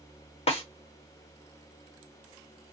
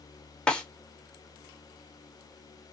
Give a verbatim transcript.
(no speech)